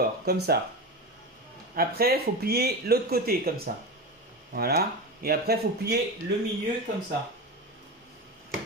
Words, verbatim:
comme ça. Après, il faut plier l'autre côté comme ça. Voilà. Et après, il faut plier le milieu comme ça.